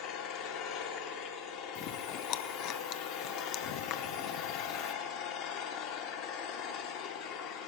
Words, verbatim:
(no speech)